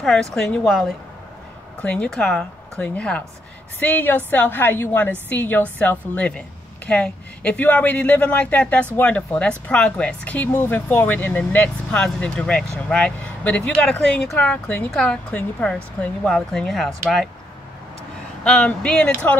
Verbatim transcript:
purse, clean your wallet, clean your car, clean your house. See yourself how you want to see yourself living, okay? If you're already living like that, that's wonderful. That's progress. Keep moving forward in the next positive direction, right? But if you got to clean your car, clean your car, clean your purse, clean your wallet, clean your house, right? Um, being in total